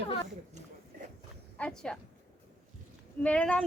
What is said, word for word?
अच्छा, मेरा नाम